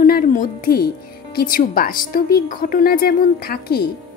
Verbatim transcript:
ঘটনার মধ্যে কিছু বাস্তবিক ঘটনা যেমন থাকে,